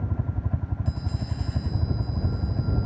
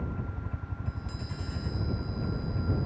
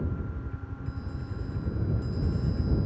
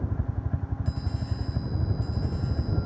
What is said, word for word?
(no speech)